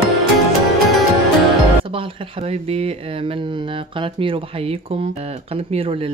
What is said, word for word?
صباح الخير حبايبي من قناة ميرو، بحييكم. قناة ميرو